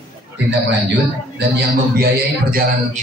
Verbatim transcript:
tindak lanjut dan yang membiayai perjalanan